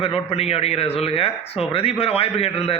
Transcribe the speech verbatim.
Note பண்ணிங்க அப்படிங்கிறத சொல்லுங்கள். ஸோ பிரதீப் வேறு வாய்ப்பு கேட்டிருந்தார்.